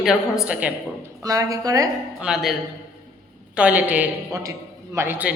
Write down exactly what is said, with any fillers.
এটার খরচটা কেন করব? ওনারা কী করে, ওনাদের টয়লেটে পটি মানে